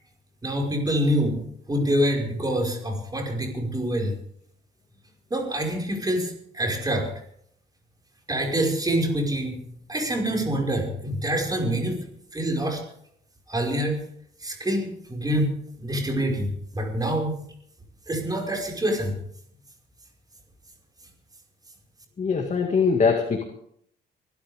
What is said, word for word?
Now people knew who they were because of what they could do well. Now identity feels abstract. Titles change quickly. I sometimes wonder if that's why many feel lost. Earlier, skill gave the stability, but now it's not that situation. Yes, I think that's because